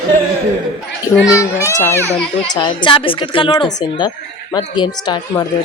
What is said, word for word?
Evening ಚಾಯ್ ಬಂತು ಚಾಯ್ biscuit ತಿನ್ಸಿಂದ ಮತ್ game start ಮಾಡಿದ್ವಿ.